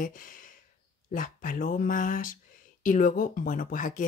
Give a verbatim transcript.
las palomas y luego, bueno, pues aquí